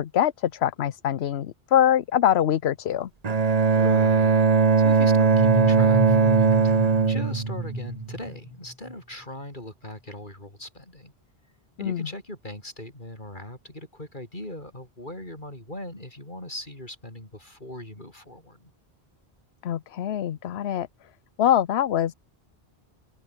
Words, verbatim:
forget to track my spending for about a week or two. So if you start keeping track for a week or two, just start again today instead of trying to look back at all your old spending. And you can check your bank statement or app to get a quick idea of where your money went if you want to see your spending before you move forward. Okay, got it. Well, that was